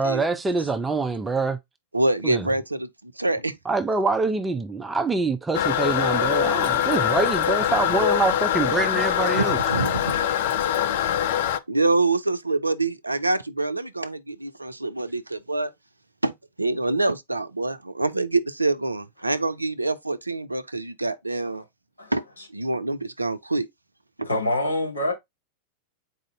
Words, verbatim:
Bro, that shit is annoying, bro. What? Get ran to the train. Like, bro, why do he be? I be cussing Peyton on, bro. This race, bro. Stop worrying about fucking Brett and everybody else. Yo, what's up, Slip Buddy? I got you, bro. Let me go ahead and get these from Slip Buddy, cause boy, he ain't gonna never stop, boy. I'm finna get the sale going. I ain't gonna give you the F fourteen, bro, cause you got down. You want them bitch gone quick. Come on, bro.